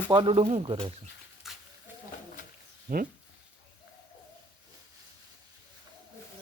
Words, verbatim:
પાડું શું કરે છે? હમ